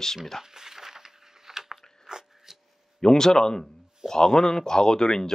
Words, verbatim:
있습니다. 용서란 과거는 과거대로 인정